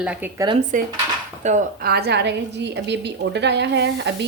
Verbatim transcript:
अल्लाह के करम से। तो आज आ रहे हैं जी, अभी अभी ऑर्डर आया है, अभी